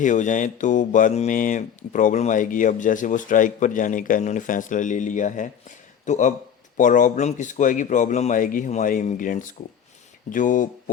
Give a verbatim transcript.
हो जाएं तो बाद में प्रॉब्लम आएगी। अब जैसे वो स्ट्राइक पर जाने का इन्होंने फ़ैसला ले लिया है, तो अब प्रॉब्लम किसको आएगी? प्रॉब्लम आएगी हमारे इमिग्रेंट्स को, जो